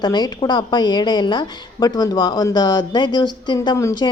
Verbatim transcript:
Night ಕೂಡ ಅಪ್ಪ ಹೇಳೇ ಇಲ್ಲ. ಬಟ್ ಒಂದು ವಾ ಒಂದು ಹದಿನೈದು ದಿವಸದಿಂದ ಮುಂಚೆ